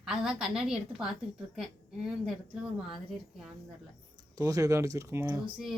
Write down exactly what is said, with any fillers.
அதுதான் கண்ணாடி எடுத்து பார்த்துக்கிட்டு இருக்கேன். இந்த இடத்துல ஒரு மாதிரி இருக்கு, யான்னு தெரியல. தூசி எதாவது அடிச்சிருக்குமா? தூசி